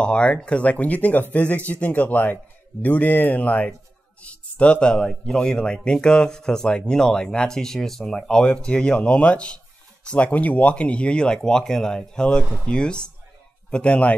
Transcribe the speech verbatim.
hard because like when you think of physics, you think of like Newton and like stuff that like you don't even like think of because like you know like math teachers from like all the way up to here you don't know much. So like when you walk into here, you like walk in like hella confused. But then like